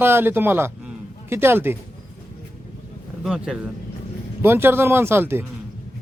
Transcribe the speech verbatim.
काय आले तुम्हाला? किती आलते? दोन चार जण दोन चार जण माणसं आलते.